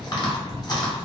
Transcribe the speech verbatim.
(no speech)